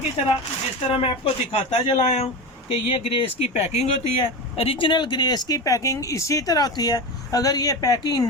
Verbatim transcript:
की तरह जिस तरह मैं आपको दिखाता चला आया हूँ कि ये ग्रेस की पैकिंग होती है। ओरिजिनल ग्रेस की पैकिंग इसी तरह होती है। अगर ये पैकिंग